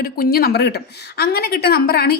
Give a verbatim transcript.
ഒരു കുഞ്ഞു നമ്പർ കിട്ടും. അങ്ങനെ കിട്ടിയ നമ്പറാണ്